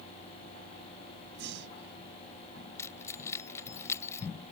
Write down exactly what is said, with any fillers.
(no speech)